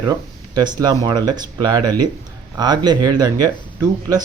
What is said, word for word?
Tesla model X ಪ್ಲಾಡಲ್ಲಿ ಆಗಲೇ ಹೇಳ್ದಂಗೆ two plus